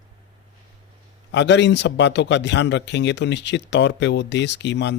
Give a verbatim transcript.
अगर इन सब बातों का ध्यान रखेंगे तो निश्चित तौर पे वो देश की ईमानदारी